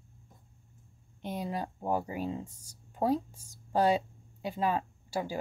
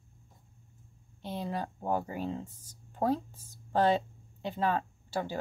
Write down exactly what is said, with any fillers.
in Walgreens points, but if not, don't do it.